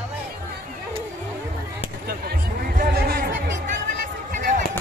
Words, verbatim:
चल